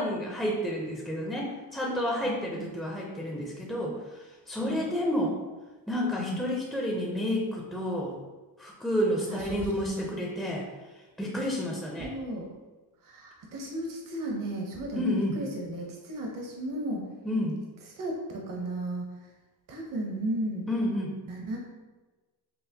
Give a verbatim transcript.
入ってるんですけどね、ちゃんとは入ってる時は入ってるんですけど、それでもなんか一人一人にメイクと服のスタイリングもしてくれてびっくりしましたね。私も実はね、そうだよね、びっくりするね。実は私も、うん、いつだったかな、多分、うんうん、なな